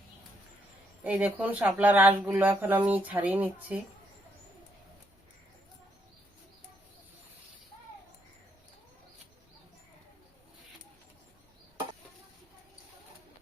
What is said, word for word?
এই দেখুন শাপলার আঁশগুলো এখন আমি ছাড়িয়ে নিচ্ছি।